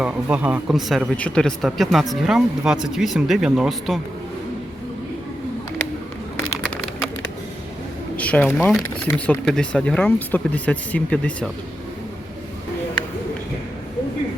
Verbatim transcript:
Вага консерви чотириста п'ятнадцять грам, двадцять вісім дев'яносто. Шелма сімсот п'ятдесят грам, сто п'ятдесят сім п'ятдесят.